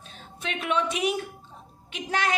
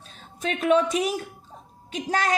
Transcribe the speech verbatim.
फिर क्लोथिंग कितना है